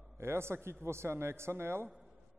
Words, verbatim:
é essa aqui que você anexa nela,